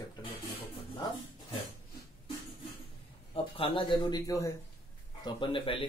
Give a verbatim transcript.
Chapter में अपने को पढ़ना है। अब खाना जरूरी क्यों है, तो अपन ने पहले